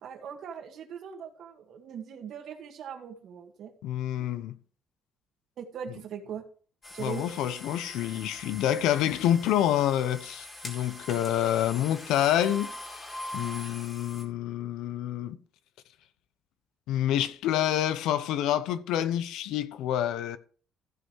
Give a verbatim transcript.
Ah, encore, j'ai besoin d'encore de, de réfléchir à mon plan, ok? Hmm. Et toi, tu ferais quoi? Bah, moi, franchement, je suis, je suis d'accord avec ton plan, hein. Donc, euh, montagne. Hmm. Mais je pla... enfin, faudrait un peu planifier, quoi.